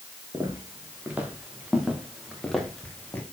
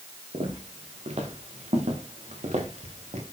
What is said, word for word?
(no speech)